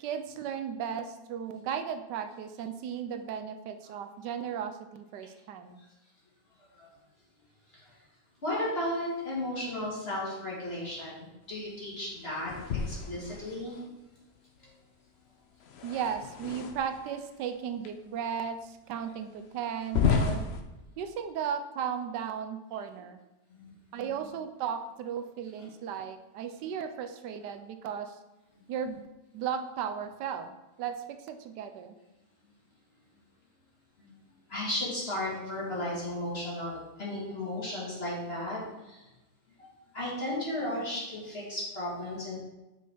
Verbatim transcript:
Kids learn best through guided practice and seeing the benefits of generosity firsthand. What about emotional self regulation? Do you teach that explicitly? Yes, we practice taking deep breaths, counting to ten, or using the calm down corner. I also talk through feelings like, I see you're frustrated because your block tower fell. Let's fix it together. I should start verbalizing emotional, I mean, emotions like that. I tend to rush to fix problems and